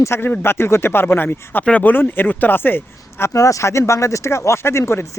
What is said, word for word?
Certificate বাতিল করতে পারবো না আমি। আপনারা বলুন, এর উত্তর আছে? আপনারা স্বাধীন বাংলাদেশটাকে অস্বাধীন করে দিচ্ছেন।